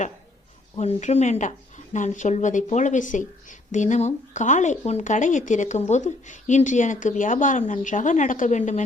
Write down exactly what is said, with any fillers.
ஒன்றும் வேண்டாம், நான் சொல்வதைப் போலவே செய். தினமும் காலை உன் கடையை திறக்கும் போது இன்று எனக்கு வியாபாரம் நன்றாக நடக்க வேண்டும்